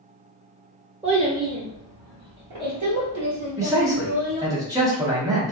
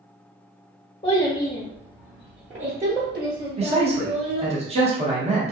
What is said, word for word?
Hola, mira, estamos presentando un Precisely. That polo. is just what I meant.